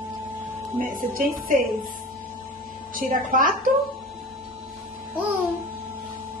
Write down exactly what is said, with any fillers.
Você tem seis. Tira quatro. Um.